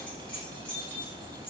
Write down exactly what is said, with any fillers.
(no speech)